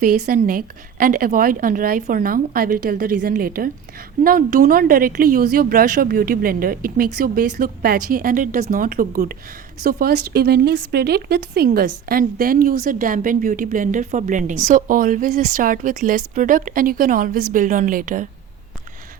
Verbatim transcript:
face and neck and avoid under eye for now. I will tell the reason later. Now do not directly use your brush or beauty blender. It makes your base look patchy and it does not look good. So first evenly spread it with fingers and then use a dampened beauty blender for blending. So always start with less product and you can always build on later.